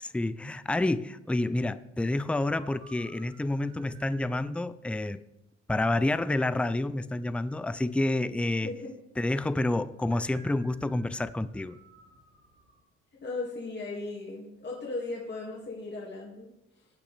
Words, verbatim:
Sí. Ari, oye, mira, te dejo ahora porque en este momento me están llamando, eh, para variar de la radio, me están llamando, así que eh, te dejo, pero como siempre, un gusto conversar contigo. No, sí, ahí otro día podemos seguir hablando.